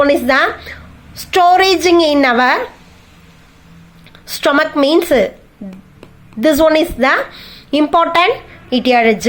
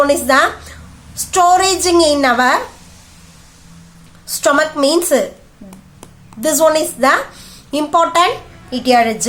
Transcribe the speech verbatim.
is the storaging in our stomach means this one is the important etiology.